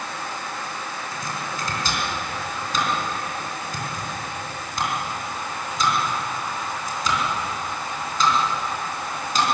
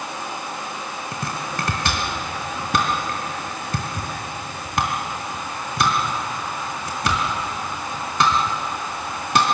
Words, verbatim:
(no speech)